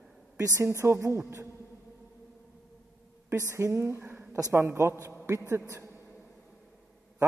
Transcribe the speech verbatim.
bis hin zur Wut, bis hin, dass man Gott bittet,